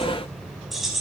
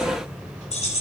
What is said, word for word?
(no speech)